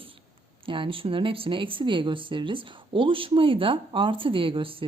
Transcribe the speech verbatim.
Yani şunların hepsine eksi diye gösteririz. Oluşmayı da artı diye gösteririz.